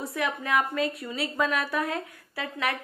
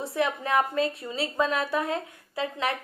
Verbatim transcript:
उसे अपने आप में एक यूनिक बनाता है। दैट